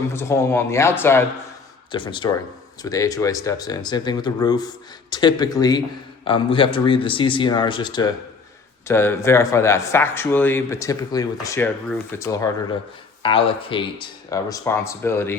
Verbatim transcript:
If it's a hole on the outside, different story. It's where the H O A steps in. Same thing with the roof. Typically, um, we have to read the C C N Rs just to, to verify that factually, but typically with the shared roof, it's a little harder to allocate uh, responsibility.